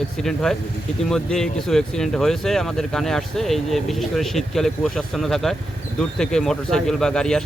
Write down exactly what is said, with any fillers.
Accident হয়। ইতিমধ্যে কিছু অ্যাক্সিডেন্ট হয়েছে, আমাদের কানে আসছে। এই যে বিশেষ করে শীতকালে কুয়াশাচ্ছন্ন থাকায় দূর থেকে মোটরসাইকেল বা গাড়ি আসে।